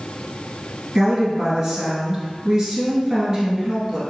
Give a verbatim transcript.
Guided by the sound, we soon found him helpless.